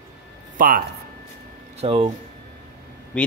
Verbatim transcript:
five. So